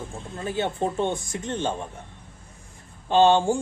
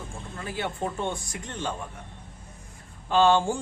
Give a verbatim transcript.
ನನಗೆ ಆ ಫೋಟೋ ಸಿಗಲಿಲ್ಲ ಅವಾಗ. ಮುಂದೆ